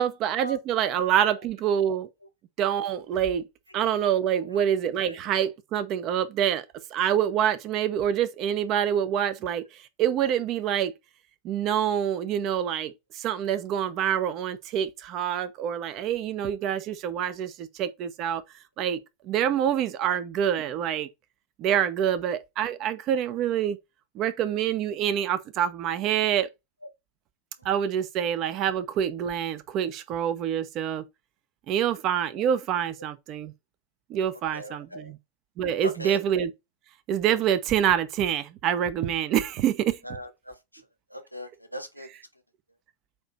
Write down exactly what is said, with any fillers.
but I just feel like a lot of people don't, like I don't know, like, what is it, like, hype something up that s I would watch maybe or just anybody would watch, like, it wouldn't be, like, known, you know, like, something that's going viral on TikTok or like, "Hey, you know, you guys, you should watch this, just check this out." Like, their movies are good, like, they are good, but I I couldn't really recommend you any off the top of my head. I would just say, like, have a quick glance, quick scroll for yourself, and you'll find you'll find something. You'll find something. But it's definitely a it's definitely a ten out of ten. I recommend.